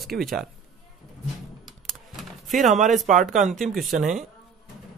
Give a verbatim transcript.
इसके विचार। फिर हमारे इस पार्ट का अंतिम क्वेश्चन है